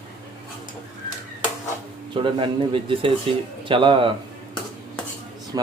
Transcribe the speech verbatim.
చూడండి, అన్ని వెజ్ చేసి చాలా